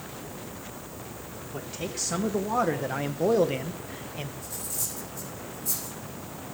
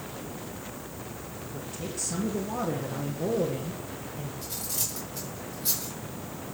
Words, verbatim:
But take some of the water that I am boiled in and